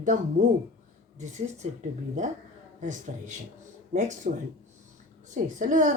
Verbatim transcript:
the move. This is said to be the respiration. Next one. See, cellular